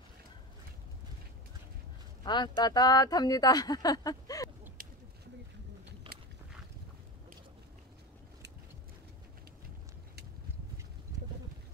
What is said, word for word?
아, 따뜻합니다.